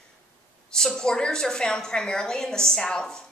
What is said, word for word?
Supporters are found primarily in the south,